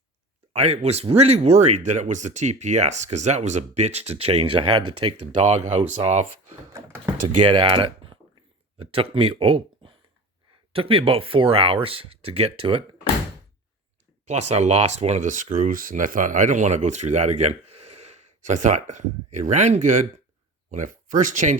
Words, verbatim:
I was really worried that it was the T P S, 'cause that was a bitch to change. I had to take the doghouse off to get at it. It took me, oh, took me about four hours to get to it. Plus I lost one of the screws, and I thought, I don't want to go through that again. So I thought, it ran good when I first changed